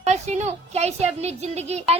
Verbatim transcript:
सीनू, कैसे अपनी जिंदगी